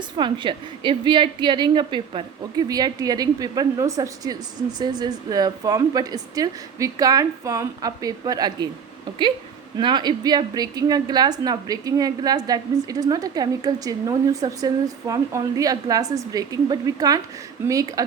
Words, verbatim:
function. If we are tearing a paper, okay, we are tearing paper, no substances is uh, formed, but still we can't form a paper again. Okay, now if we are breaking a glass, now breaking a glass, that means it is not a chemical change, no new substance is formed, only a glass is breaking, but we can't make a